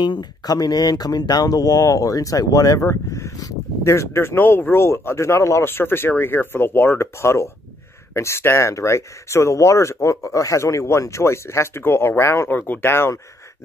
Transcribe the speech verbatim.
coming in, coming down the wall, or inside whatever. There's there's no real, there's not a lot of surface area here for the water to puddle and stand, right? So the water has only one choice. It has to go around or go down